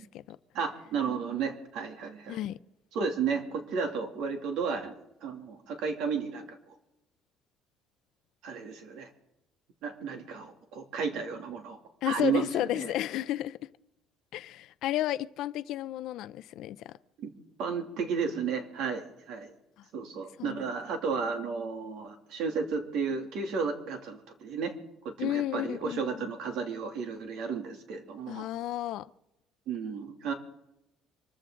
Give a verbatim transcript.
ですけど。あ、なるほどね。はいはいはい。はい。そうですね。こっちだと割とドアにあの赤い紙になんかこう、あれですよね。な、何かをこう書いたようなものをあ、貼りまそうです、そうです。すよね。あれは一般的なものなんですね、じゃあ。一般的ですね。はい、はい。あ、そうそう。だから、そうなんです。あとは、あの、春節っていう旧正月の時にね、こっちうもやっぱりお正んうんうん。月の飾りをいろいろやるんですけれども、ああ、うん、あ、